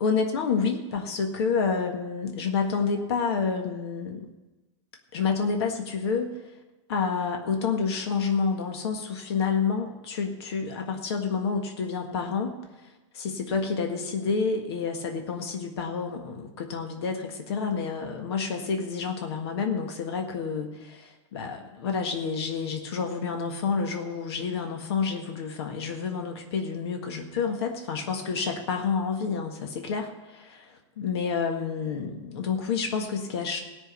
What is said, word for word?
Honnêtement, oui, parce que, hem, je m'attendais pas, hem, je m'attendais pas, si tu veux, à autant de changements. Dans le sens où finalement, tu tu à partir du moment où tu deviens parent, si c'est toi qui l'as décidé et heu, ça dépend aussi du parent que tu as envie d'être et cetera. Mais, heu, moi, je suis assez exigeante envers moi-même, donc c'est vrai que, bah, voilà, j'ai j'ai j'ai toujours voulu un enfant. Le jour où j'ai eu un enfant, j'ai voulu enfin et je veux m'en occuper du mieux que je peux, en fait. Enfin, je pense que chaque parent a envie, hein, ça c'est clair. Mais, hem, donc oui, je pense que ce qui a ch